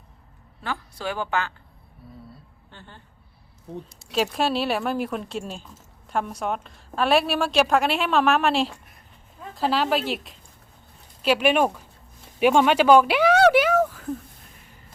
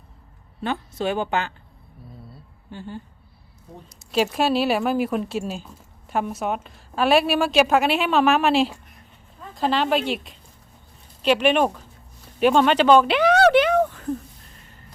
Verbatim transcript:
เนาะสวยป่ะปะอือฮึเก็บแค่นี้แหละไม่มีคนกินนี่ทำซอสอเล็กนี่มาเก็บผักอันนี้ให้มาม่ามานี่คะน้าใบหยิกเก็บเลยลูกเดี๋ยวมาม่าจะบอกเดี๋ยวเดี๋ยว